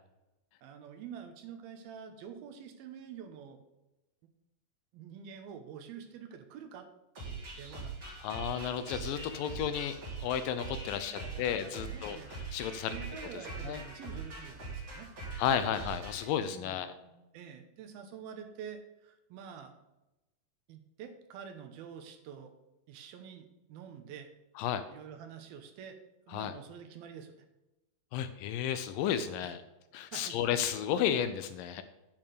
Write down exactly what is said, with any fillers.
あの、今うちの会社、情報システム営業の人間を募集してるけど来るかって電話がああ、なるほど。じゃあずっと東京にお相手は残ってらっしゃって、ずっと仕事されてるってことでで、すね。一部フィリピンなんですよね。はいはいはい。あ、すごいですね。ええ、で、誘われて、まあ、行って、彼の上司と一緒に飲んで、いろいろはい。話をして、まあ、もうそれはい。で決まりですよね。はい、へえ、すごいですね。はい。それすごい縁ですね。